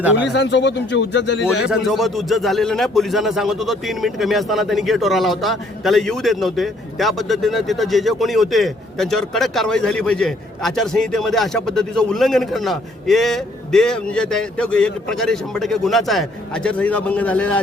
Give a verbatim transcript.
पोलिसांसोबत तुमची हुज्जत झाली? पोलिसांसोबत हुज्जत झालेलं नाही. पोलिसांना सांगत होतो तीन मिनिट कमी असताना त्यांनी गेटवर आला होता, त्याला येऊ देत नव्हते. त्या पद्धतीने तिथं जे जे कोणी होते त्यांच्यावर कडक कारवाई झाली पाहिजे. आचारसंहितेमध्ये अशा पद्धतीचं उल्लंघन करणं हे दे म्हणजे ते एक प्रकारे शंभर टक्के गुन्हाच आहे. आचारसंहिता भंग झालेला